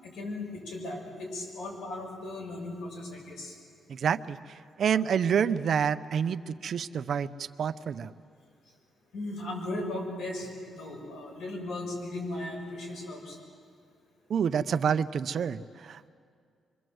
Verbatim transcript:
I can picture that. It's all part of the learning process, I guess. Exactly. And I learned that I need to choose the right spot for them. Hmm, I'm worried about pests, though. Uh, little bugs eating my precious herbs. Ooh, that's a valid concern.